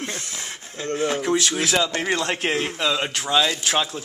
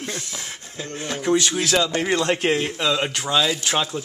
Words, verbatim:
I don't know. Can we squeeze out maybe like a, a, a dried chocolate